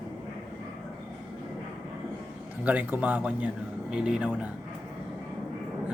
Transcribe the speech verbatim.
Tanggalin ko mga kanya, no? Lilinaw na.